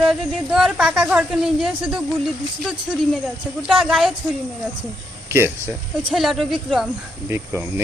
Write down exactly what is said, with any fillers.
যদি ধর পাকা ঘরকে নিয়ে গিয়ে শুধু গুলি শুধু ছুরি মেরেছে, গোটা গায়ে ছুরি মেরেছে। কে ওই ছেলেটা? বিক্রম। বিক্রম